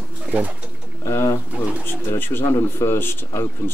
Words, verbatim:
Good. Uh, well, she was one hundred and first Open